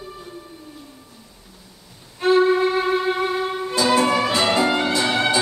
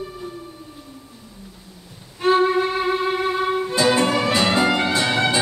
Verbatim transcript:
(no speech)